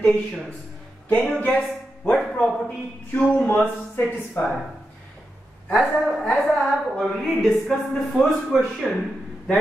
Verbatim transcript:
Can you guess what property Q must satisfy? As I, as I have already discussed in the first question,